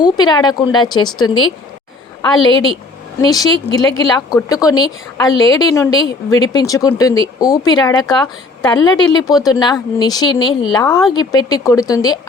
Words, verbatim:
ఊపిరాడకుండా చేస్తుంది. ఆ లేడీ నిషి గిలగిలా కొట్టుకొని ఆ లేడీ నుండి విడిపించుకుంటుంది. ఊపిరాడక తల్లడిల్లిపోతున్న నిషిని లాగి పెట్టి కొడుతుంది.